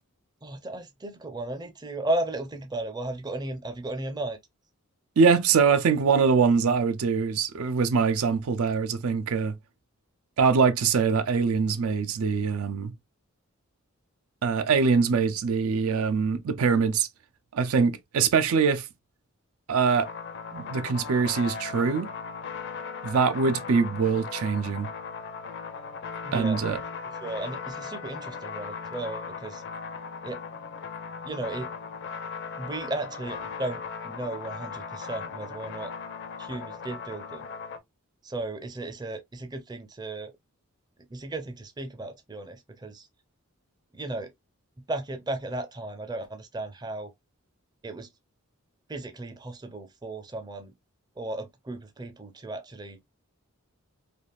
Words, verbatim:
Oh, that's a difficult one. I need to. I'll have a little think about it. Well, have you got any? Have you got any in mind? Yeah, so I think one of the ones that I would do is was my example there is I think uh, I'd like to say that Aliens made the um uh, Aliens made the um the pyramids. I think especially if uh the conspiracy is true, that would be world changing. Yeah, And uh, for sure. And it's a super interesting one as well because it, you know, it we actually don't know one hundred percent whether or not humans did build them. So it's a it's a it's a good thing to it's a good thing to speak about, to be honest, because you know, back at back at that time, I don't understand how it was physically possible for someone or a group of people to actually